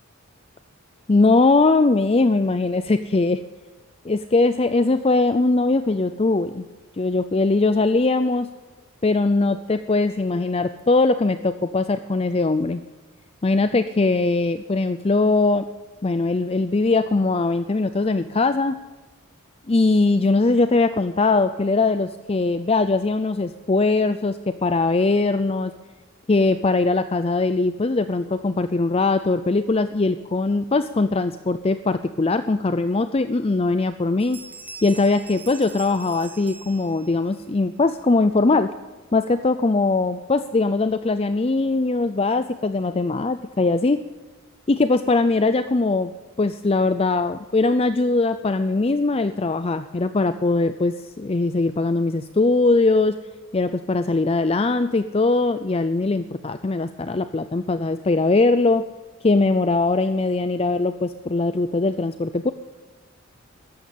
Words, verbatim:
No, mi hijo, imagínese que es que ese, ese fue un novio que yo tuve. Yo, yo, él y yo salíamos, pero no te puedes imaginar todo lo que me tocó pasar con ese hombre. Imagínate que, por ejemplo, bueno, él, él vivía como a veinte minutos de mi casa y yo no sé si yo te había contado que él era de los que, vea, yo hacía unos esfuerzos que para vernos, que para ir a la casa de él y pues de pronto compartir un rato, ver películas, y él con, pues, con transporte particular, con carro y moto, y mm, no venía por mí, y él sabía que pues yo trabajaba así como, digamos, in, pues como informal, más que todo como, pues digamos, dando clase a niños, básicas de matemática y así, y que pues para mí era ya como, pues la verdad, era una ayuda para mí misma el trabajar, era para poder pues eh, seguir pagando mis estudios, y era pues para salir adelante y todo, y a él ni le importaba que me gastara la plata en pasajes para ir a verlo, que me demoraba hora y media en ir a verlo pues por las rutas del transporte público.